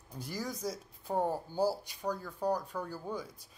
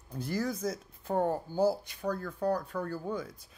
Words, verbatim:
Use it for mulch for your for your woods.